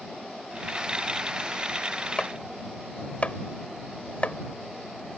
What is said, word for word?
(no speech)